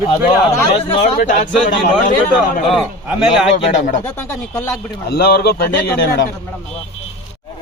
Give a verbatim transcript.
ಆಮೇಲೆ ಅಲ್ಲವರೆಗೂ ಪೆಂಡಿಂಗ್ ಇದೆ ಮೇಡಮ್.